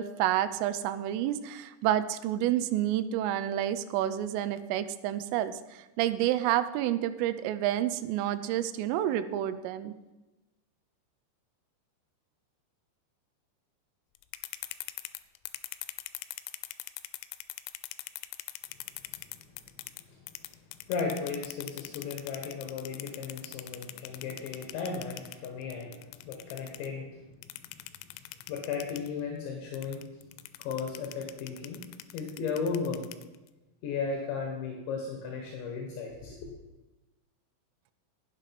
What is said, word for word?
facts or summaries, but students need to analyze causes and effects themselves. Like they have to interpret events, not just, you know, report them. Right, for instance, a student writing about the independence movement can get a timeline from A I, but connecting but connecting events and showing cause effect thinking is their own work. A I can't make personal connection or insights.